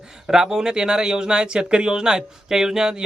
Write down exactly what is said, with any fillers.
राबवण्यात येणाऱ्या योजना आहेत, शेतकरी योजना आहेत, त्या योजना